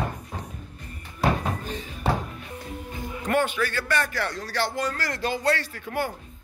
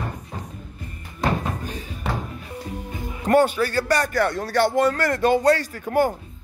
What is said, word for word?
Come on, straighten your back out. You only got one minute. Don't waste it. Come on.